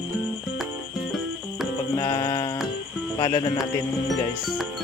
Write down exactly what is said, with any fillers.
kapag na pala na natin guys,